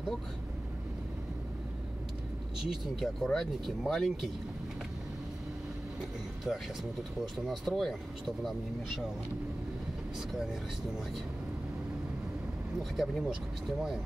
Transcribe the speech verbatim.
Чистенький, аккуратненький, маленький. Так, сейчас мы тут кое-что настроим, чтобы нам не мешало с камеры снимать. Ну, хотя бы немножко поснимаем.